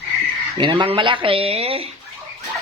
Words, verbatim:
Yan namang malaki.